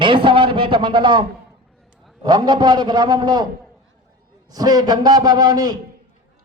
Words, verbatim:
దేశవారిపేట మండలం వంగపాడు గ్రామంలో శ్రీ గంగా భవాని